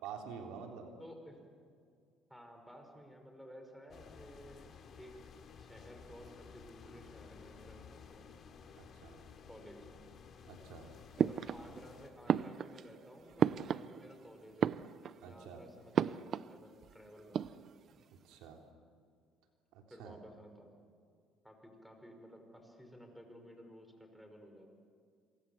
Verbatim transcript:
पास में ही होगा मतलब। तो इस हाँ पास में ही है, मतलब ऐसा है कि एक शहर क्रॉस करके दूसरे शहर में मेरा कॉलेज। अच्छा। मतलब आगरा में आगरा में मैं रहता हूँ, तो आगरा में मेरा कॉलेज है। अच्छा। आगरा से मतलब ट्रैवल करता हूँ, अच्छा फिर अच्छा। वापस आता हूँ। काफ़ी काफ़ी मतलब अस्सी से नब्बे किलोमीटर रोज का ट्रैवल हो जाता है।